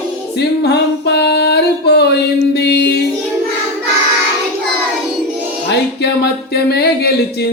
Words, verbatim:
సింహం పారిపోయింది, ఐక్యమత్యమే గెలిచింది.